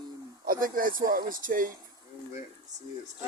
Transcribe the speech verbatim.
I think that's why it was cheap. See, it's